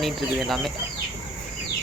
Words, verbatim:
பண்ணிட்டு இருக்குது எல்லாமே.